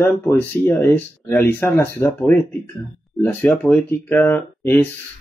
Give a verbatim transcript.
en poesía es realizar la ciudad poética. La ciudad poética es